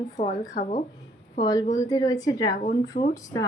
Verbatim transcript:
ফল খাবো। ফল বলতে রয়েছে ড্রাগন ফ্রুটস। তো